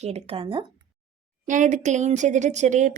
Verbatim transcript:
എടുക്കാമെന്ന്. ഞാനിത് ക്ലീൻ ചെയ്തിട്ട് ചെറിയ